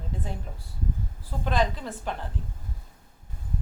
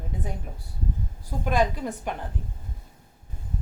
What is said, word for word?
Design blouse சூப்பராக இருக்குது, miss பண்ணாதீங்க.